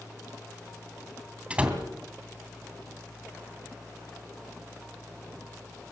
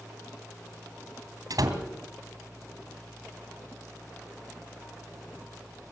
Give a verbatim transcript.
(no speech)